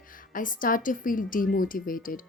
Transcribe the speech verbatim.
I start to feel demotivated.